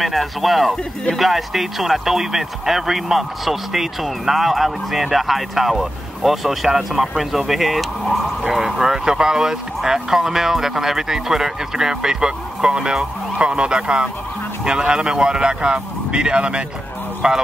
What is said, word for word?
as well. You guys stay tuned. I throw events every month, so stay tuned. Nile Alexander Hightower. Also, shout out to my friends over here. Yeah, right. So follow us at Colin Mill. That's on everything: Twitter, Instagram, Facebook. Colin Mill, colin mill dot com, element water dot com. Be the element. Follow